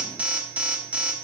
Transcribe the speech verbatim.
(no speech)